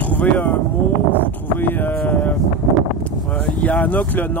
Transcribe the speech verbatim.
trouvez un mot, vous trouvez... Euh, euh, il y en a que le nom